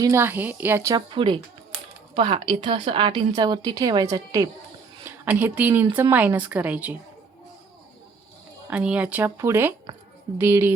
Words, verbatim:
तीन आहे याच्या पुढे पहा इथं असं आठ इंचावरती ठेवायचा टेप आणि हे तीन इंच मायनस करायचे आणि याच्या पुढे दीड